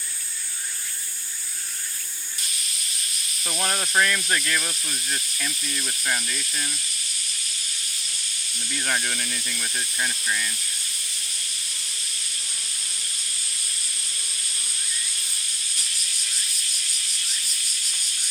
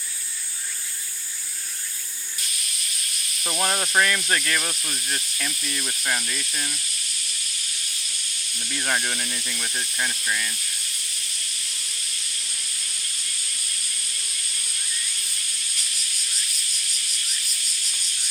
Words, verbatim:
So one of the frames they gave us was just empty with foundation. And the bees aren't doing anything with it, kind of strange.